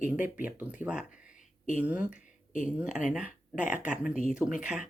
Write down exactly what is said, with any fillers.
อิงได้เปรียบตรงที่ว่าอิงอิงอะไรนะได้อากาศมันดีถูกไหมคะ